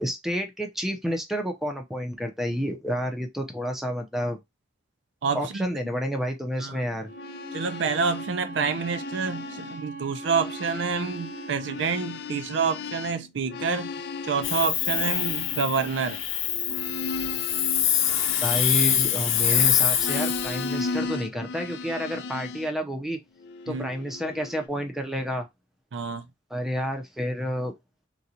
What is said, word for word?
State के chief minister को कौन अपॉइंट करता है? ये यार ये तो थोड़ा सा मतलब ऑप्शन देने पड़ेंगे भाई तुम्हें इसमें यार। चलो पहला ऑप्शन है प्राइम मिनिस्टर, दूसरा ऑप्शन है प्रेसिडेंट, तीसरा ऑप्शन है स्पीकर, चौथा ऑप्शन है गवर्नर। भाई मेरे हिसाब से यार प्राइम मिनिस्टर तो नहीं करता है, क्योंकि यार अगर पार्टी अलग होगी तो प्राइम मिनिस्टर कैसे अपॉइंट कर लेगा। हाँ। पर यार फिर